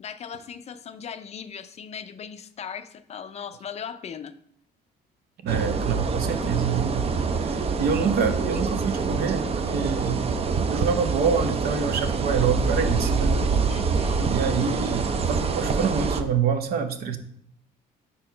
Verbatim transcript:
dá aquela sensação de alívio, assim, né? De bem-estar, que você fala, nossa, valeu a pena. É, não, com certeza. E eu nunca, eu nunca fui de correr, porque eu jogava bola e tal, e eu achava que o aeróbico era isso. E aí, eu tava gostando muito de jogar bola, sabe? Estresse